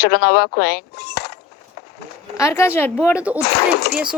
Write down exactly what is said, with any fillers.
Kusuruna bakmayın. Arkadaşlar bu arada otuz F P S